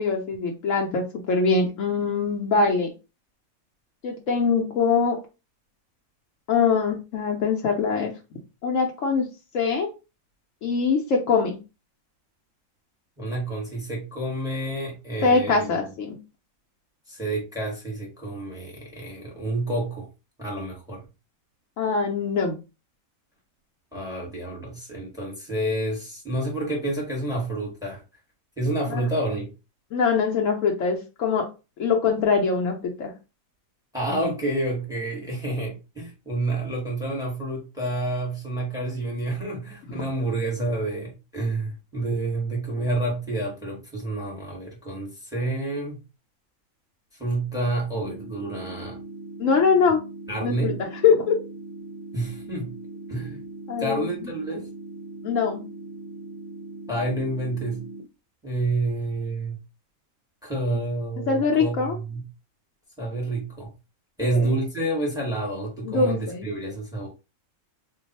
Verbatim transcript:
Sí, sí, sí, plantas, súper bien. Mm, vale, yo tengo, ah, a pensarla, a ver, una con C y se come. Una con sí se come, C de casa, em, sí. se de casa y se come eh, un coco, a lo mejor. Ah, no. Ah, diablos. Entonces, no sé por qué pienso que es una fruta. ¿Es una Ah, fruta o no? no, no es una fruta, es como lo contrario a una fruta. Ah, ok, ok. Una, lo contrario, una fruta, pues una Cars Junior, una hamburguesa de, de, de comida rápida, pero pues no, a ver, con C, fruta o verdura, No, no, no, no es carne, fruta. Ah, carne tal vez. no, Ay, no inventes. Eh, es co, algo co- rico, sabe rico. ¿Es sí, dulce o es salado? ¿Tú cómo dulce, describirías ese sabor?